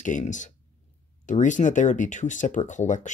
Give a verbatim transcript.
games. The reason that there would be two separate collections